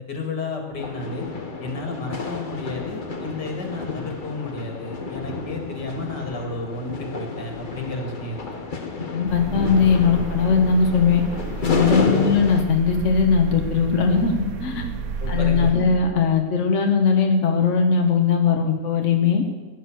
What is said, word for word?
திருவிழா அப்படின்னாலே என்னால மறக்கவும் முடியாது. இந்த இத நான் தவிர்க்கவும் முடியாது. எனக்கே தெரியாம நான் அதில அவ்வளோ ஒன்றி போயிட்டேன் அப்படிங்கிற விஷயம். பார்த்தா வந்து என்னோட கணவர் தாங்க சொல்வேன். முதல் முதல்ல நான் சந்திச்சதே நான் அந்த திருவிழால தான். சூப்பருங்க. அதனால அ திருவிழான்னு வந்தாலே எனக்கு அவரோட ஞாபகம் தான் வரும் இப்போ வரையுமே.